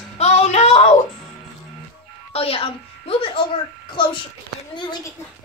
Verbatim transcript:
Oh no! Oh yeah, um, move it over closer. Like